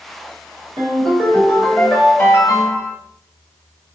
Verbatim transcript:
(no speech)